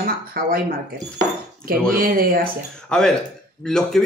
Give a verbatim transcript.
Se llama Hawaii Market, que viene de Asia. A ver, los que